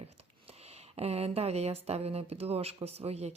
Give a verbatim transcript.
Далі я ставлю на підложку своє